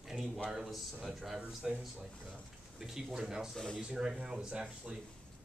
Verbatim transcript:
any wireless uh, drivers things, like uh, the keyboard and mouse that I'm using right now is actually